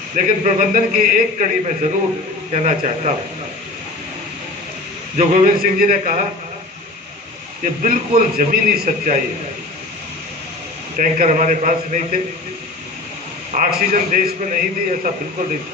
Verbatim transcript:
लेकिन प्रबंधन की एक कड़ी में जरूर कहना चाहता हूं, जो गोविंद सिंह जी ने कहा कि बिल्कुल जमीनी सच्चाई है। टैंकर हमारे पास नहीं थे, ऑक्सीजन देश में नहीं थी, ऐसा बिल्कुल नहीं था।